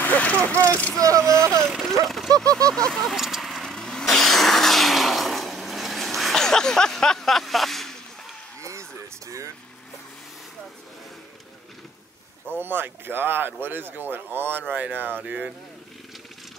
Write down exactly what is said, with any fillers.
Jesus, dude. Oh my God, what is going on right now, dude?